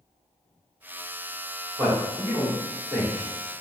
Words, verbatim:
Well, you don't think